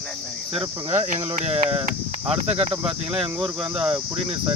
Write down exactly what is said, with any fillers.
சிறப்புங்க. எங்களுடைய அடுத்த கட்டம் பார்த்தீங்கன்னா எங்கள் ஊருக்கு வந்து குடிநீர்